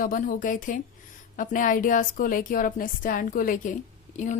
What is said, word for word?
Stubborn हो गए थे अपने आइडियाज को लेके और अपने स्टैंड को लेके। इन्होंने